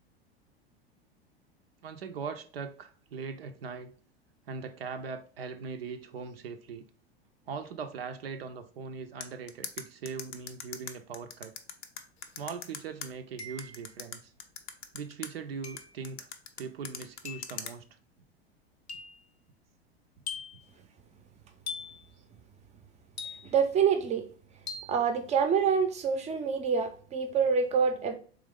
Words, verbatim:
Once I got stuck late at night and the cab app helped me reach home safely. Also, the flashlight on the phone is underrated. It saved me during a power cut. Small features make a huge difference. Which feature do you think people misuse the most? Definitely. Uh, the camera and social media, people record